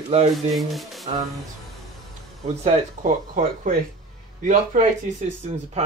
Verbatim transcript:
loading, and I would say it's quite quite quick. The operating systems apparently